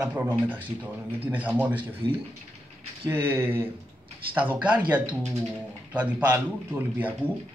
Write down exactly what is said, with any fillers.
ένα πρόβλημα μεταξύ των, γιατί είναι θαμώνες και φίλοι, και στα δοκάρια του, του αντιπάλου, του Ολυμπιακού,